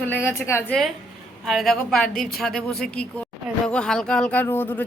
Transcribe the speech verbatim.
চলে গেছে কাজে। আর দেখো পারদীপ ছাদে বসে কি করে, দেখো হালকা হালকা রোদ উঠে